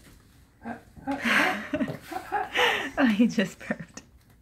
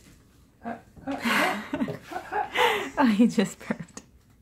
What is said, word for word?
Oh, he just burped.